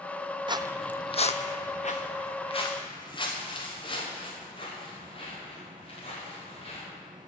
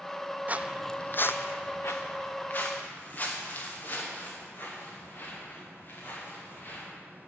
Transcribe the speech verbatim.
(no speech)